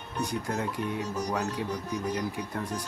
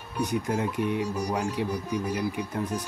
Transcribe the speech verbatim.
इसी तरह के भगवान के भक्ति भजन कीर्तन से